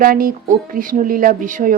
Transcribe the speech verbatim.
পৌরাণিক ও কৃষ্ণলীলা বিষয়ক